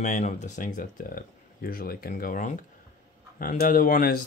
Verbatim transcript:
main of the things that uh, usually can go wrong. And the other one is